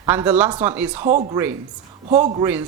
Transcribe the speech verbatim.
And the last one is whole grains. Whole grains